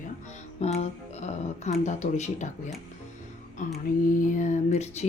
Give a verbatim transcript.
कांदा थोडीशी टाकूया आणि मिरची